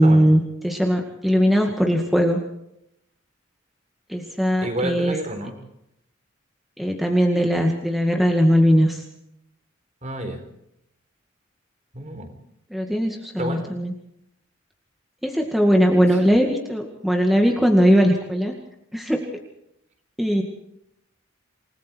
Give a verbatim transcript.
Mm, se llama Iluminados por el fuego. Esa Igual es de es negro, ¿no? eh, también de las de la Guerra de las Malvinas. Ah, ya. Oh, Pero tiene sus está años buena. también. Esa está buena. Bueno, la he visto, bueno, la vi cuando iba a la escuela. Y